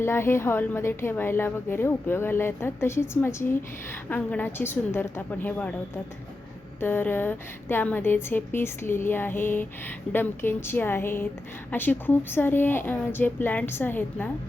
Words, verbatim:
हे हॉलमध्ये ठेवायला वगैरे उपयोगाला येतात. तशीच माझी अंगणाची सुंदरता पण हे वाढवतात. तर त्यामध्येच हे पीस लिली आहे, डमकेंची आहेत, अशी खूप सारे जे प्लांट्स आहेत ना